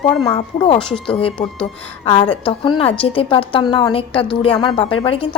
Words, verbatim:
পর মা পুরো অসুস্থ হয়ে পড়তো আর তখন না যেতে পারতাম না অনেকটা দূরে। আমার বাপের বাড়ি কিন্তু